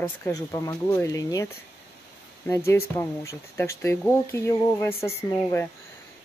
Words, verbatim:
Расскажу, помогло или нет. Надеюсь, поможет. Так что иголки еловая, сосновая.